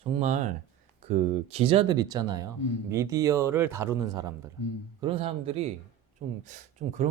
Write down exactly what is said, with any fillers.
정말 그 기자들 있잖아요. 음. 미디어를 다루는 사람들. 음. 그런 사람들이 좀, 좀 그런